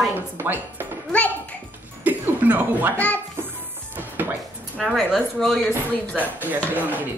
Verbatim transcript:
It's white. Like. No, white. That's white. All right, let's roll your sleeves up. Yes, we don't get